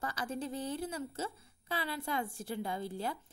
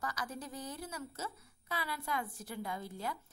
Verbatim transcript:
അപ്പം അതിൻ്റെ വേര് നമുക്ക് കാണാൻ സാധിച്ചിട്ടുണ്ടാവില്ല.